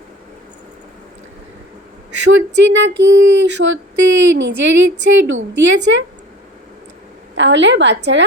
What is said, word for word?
সূর্যি নাকি সত্যি নিজের ইচ্ছেই ডুব দিয়েছে? তাহলে বাচ্চারা